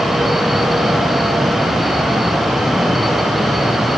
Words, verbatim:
(no speech)